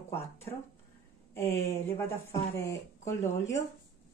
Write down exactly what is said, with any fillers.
quattro e le vado a fare con l'olio